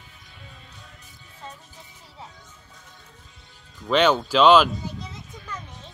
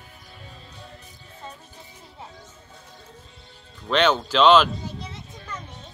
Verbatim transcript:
So we just do this. Well done.